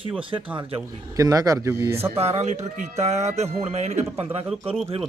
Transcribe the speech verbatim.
ਉਸੇ ਥਾਂ ਜਾਊਗੀ। ਕਿੰਨਾ ਕਰ ਜੂਗੀ ਇਹ? ਸਤਾਰਾਂ ਲੀਟਰ ਕੀਤਾ ਆ ਤੇ ਹੁਣ ਮੈਂ ਇਹਨੇ ਕਿ ਪੰਦਰਾਂ ਕਰੂ ਕਰੂ ਫਿਰ